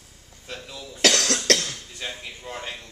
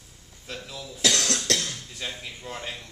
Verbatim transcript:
that normal force is acting at right angles